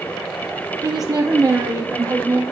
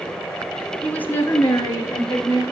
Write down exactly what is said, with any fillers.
He was never married and had never